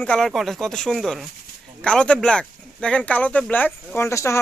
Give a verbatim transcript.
colour contrast কত সুন্দর, কালোতে black, দেখেন কালোতে ব্ল্যাক কন্ট্রাস্টটা